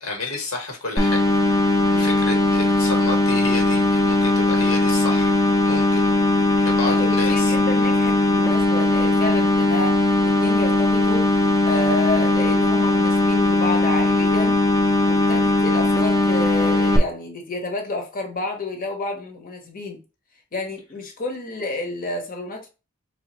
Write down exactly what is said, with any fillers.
اعملي الصح في كل حاجة. فكرة الصالونات دي هي دي ممكن تبقى هي دي الصح، ممكن لبعض وكتير الناس. جدا نجحت بالمناسبة فعلا انها اتنين يرتبطوا آه لان هم مناسبين لبعض عائليا، وابتدت الافراد آه يعني يتبادلوا افكار بعض ويلاقوا بعض مناسبين. يعني مش كل الصالونات